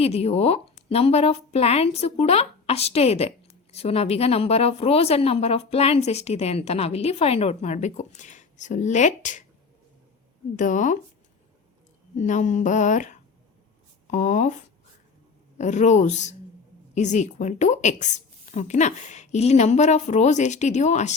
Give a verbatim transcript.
ಇದೆಯೋ number of plants ಕೂಡ ಅಷ್ಟೇ ಇದೆ. ಸೊ ನಾವೀಗ number of rose and number of plants ಎಷ್ಟಿದೆ ಅಂತ ನಾವಿಲ್ಲಿ ಫೈಂಡ್ ಔಟ್ ಮಾಡಬೇಕು. So let the number of rose is equal to X. ಓಕೆನಾ, ಇಲ್ಲಿ ನಂಬರ್ ಆಫ್ ರೋಸ್ ಎಷ್ಟಿದೆಯೋ ಅಷ್ಟು